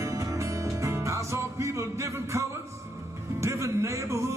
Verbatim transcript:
I saw people different colors, different neighborhoods.